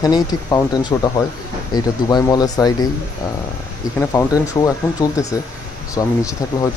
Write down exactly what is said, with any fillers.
এখানেই ঠিক ফাউন্টেন শোটা হয়, এইটা দুবাই মলের সাইডেই। এখানে ফাউন্টেন শো এখন চলতেছে, সো আমি নিচে থাকলে হয়তো